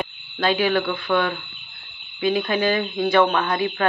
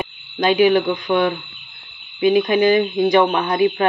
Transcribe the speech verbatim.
नायदो लोगोफोर बेनिखायनो हिन्जाव माहारिफ्रा